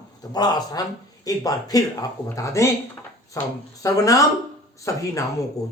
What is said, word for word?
तो बड़ा आसान, एक बार फिर आपको बता दें, सर्वनाम सभी नामों को